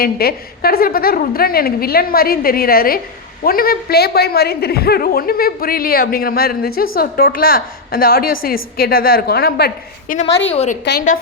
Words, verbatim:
கடைசியில் பார்த்தா ருத்ரன் எனக்கு வில்லன் மாதிரியும் தெரிகிறாரு, ஒன்றுமே ப்ளே பாய் மாதிரியும் தெரியாது, ஒன்றுமே புரியலையே அப்படிங்கிற மாதிரி இருந்துச்சு. ஸோ டோட்டலாக அந்த ஆடியோ சீரிஸ் கேட்டால் தான் இருக்கும். ஆனால் பட் இந்த மாதிரி ஒரு கைண்ட் ஆஃப்